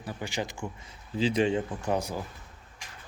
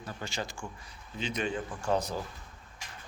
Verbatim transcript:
На початку відео я показував.